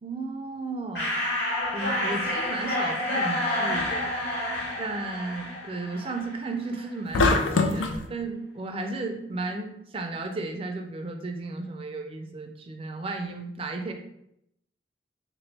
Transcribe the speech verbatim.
哦，我我其实很少看影视，但对我上次看剧都是蛮久之前，但我还是蛮想了解一下，就比如说最近有什么有意思的剧那样，万一哪一天